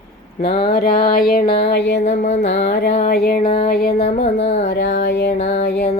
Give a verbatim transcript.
നാരായണായ നമ നാരായണായ നമ നാരായണായ